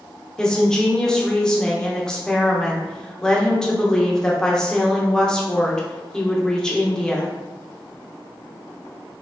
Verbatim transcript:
His ingenious reasoning and experiment led him to believe that by sailing westward he would reach India.